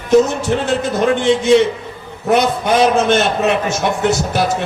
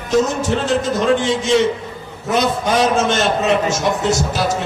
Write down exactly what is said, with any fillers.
তরুণ ছেলেদেরকে ধরে নিয়ে গিয়ে ক্রস ফায়ার নামে আপনারা একটা শব্দের সাথে আজকে